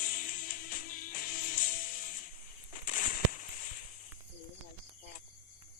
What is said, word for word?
(no speech)